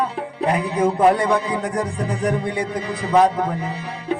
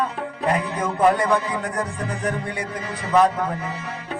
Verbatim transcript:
कहीं केहू कहले बाकी नजर से नजर मिले तो कुछ बात बने।